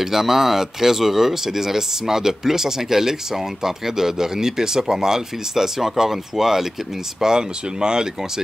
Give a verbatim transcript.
Évidemment, euh, très heureux. C'est des investissements de plus à Saint-Calix. On est en train de, de reniper ça pas mal. Félicitations encore une fois à l'équipe municipale, M. le maire, les conseillers.